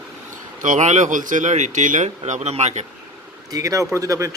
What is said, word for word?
তো আপোনালৈ হোলসেলাৰ ৰিটেইলাৰ আৰু আপোনাৰ মাৰ্কেট এইকেইটাৰ ওপৰত যদি আপুনি